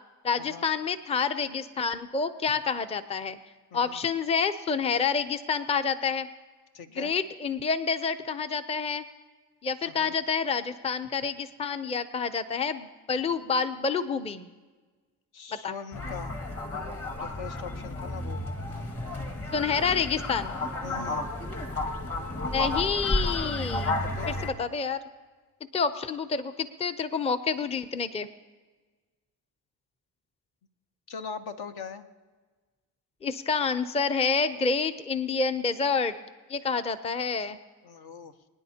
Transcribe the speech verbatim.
राजस्थान में थार रेगिस्तान को क्या कहा जाता है? ऑप्शंस है, सुनहरा रेगिस्तान कहा जाता है, ग्रेट इंडियन डेजर्ट कहा जाता है, या फिर कहा जाता है राजस्थान का रेगिस्तान, या कहा जाता है बलू बाल बलू भूमि। बता। फर्स्ट ऑप्शन था ना वो, सुनहरा रेगिस्तान। नहीं, फिर से बता दे यार, कितने ऑप्शन दूं तेरे को, कितने तेरे को मौके दूं जीतने के? चलो आप बताओ क्या है इसका आंसर। है ग्रेट इंडियन डेजर्ट, ये कहा जाता है।